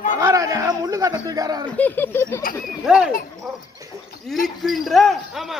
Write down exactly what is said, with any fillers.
மகாராஜா முள்ளு காத்த தூக்காரு இருக்கின்ற